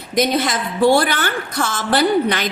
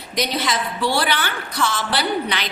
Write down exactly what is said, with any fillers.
Then you have boron, carbon, nitrogen.